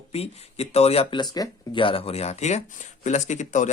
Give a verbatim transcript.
P कितना हो रहा है प्लस के ग्यारह हो रहा है, ठीक है, प्लस के कितना हो रहा है